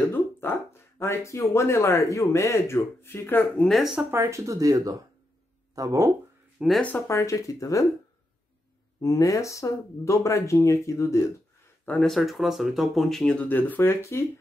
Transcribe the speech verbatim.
dedo, tá? Aqui o anelar e o médio fica nessa parte do dedo, ó. Tá bom? Nessa parte aqui, tá vendo? Nessa dobradinha aqui do dedo, tá? Nessa articulação. Então a pontinha do dedo foi aqui,